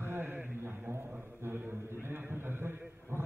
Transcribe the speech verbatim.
très régulièrement de, de manière tout à fait